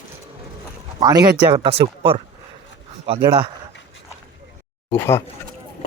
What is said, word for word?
पाणी खायची आता सुपर पागडा गुफा